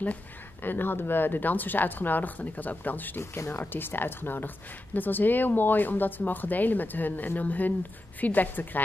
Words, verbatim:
En dan hadden we de dansers uitgenodigd. En ik had ook dansers die ik ken, artiesten uitgenodigd. En dat was heel mooi om dat te mogen delen met hun. En om hun feedback te krijgen.